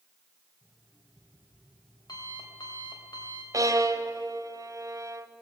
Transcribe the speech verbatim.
(no speech)